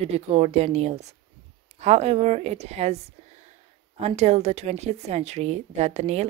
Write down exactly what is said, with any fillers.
to decor their nails. However, it has until the twentieth century that the nail